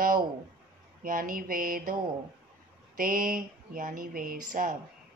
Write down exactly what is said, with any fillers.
गौ यानी वे दो, ते यानी वे सब।